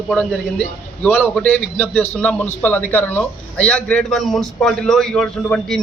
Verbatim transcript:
పోవడం జరిగింది. ఇవాళ ఒకటే విజ్ఞప్తి చేస్తున్నాం మున్సిపల్ అధికారులను, అయ్యా గ్రేడ్ వన్ మున్సిపాలిటీలో ఇవ్వాల్సినటువంటి